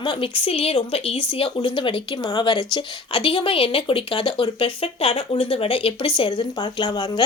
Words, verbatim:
நம்ம மிக்சிலேயே ரொம்ப ஈஸியாக உளுந்து வடைக்கு மாவு அரைச்சு அதிகமாக எண்ணெய் குடிக்காத ஒரு பெர்ஃபெக்டான உளுந்து வடை எப்படி செய்கிறதுன்னு பார்க்கலாம் வாங்க.